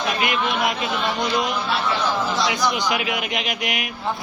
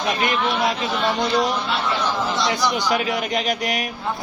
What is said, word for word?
तकलीफ नाकिस मामूल हो, इसको सर पे क्या कहते हैं?